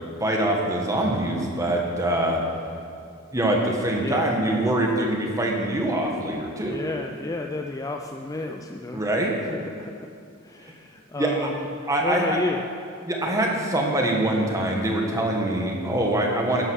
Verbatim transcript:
fight off the zombies, but uh, you know, at the same time, you worry if they're going to be fighting you off later too. Yeah, yeah, they're the alpha males, you know. Right? um, yeah, I, I, I, I, I had somebody one time. They were telling me, "Oh, I, I want to."